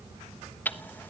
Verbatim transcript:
(no speech)